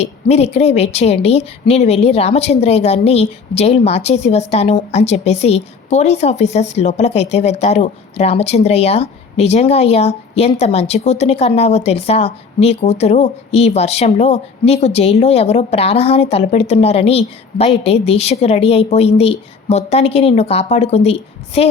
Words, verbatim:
మీరు ఇక్కడే వెయిట్ చేయండి, నేను వెళ్ళి రామచంద్రయ్య గారిని జైలు మార్చేసి వస్తాను అని చెప్పేసి పోలీస్ ఆఫీసర్స్ లోపలికైతే వెళ్తారు. రామచంద్రయ్య, నిజంగా అయ్యా ఎంత మంచి కూతుని కన్నావో తెలుసా? నీ కూతురు ఈ వర్షంలో నీకు జైల్లో ఎవరో ప్రాణహాని తలపెడుతున్నారని బయటే దీక్షకి రెడీ అయిపోయింది. మొత్తానికి నిన్ను కాపాడుకుంది. సే